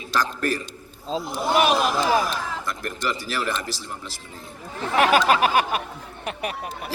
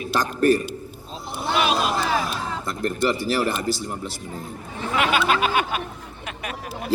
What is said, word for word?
takbir. Takbir itu artinya udah habis lima belas menit.